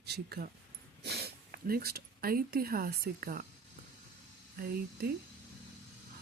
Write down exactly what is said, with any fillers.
next ಐತಿಹಾಸಿಕ ಐತಿಹಾಸಿಕ